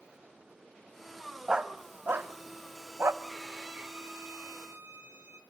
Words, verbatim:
(no speech)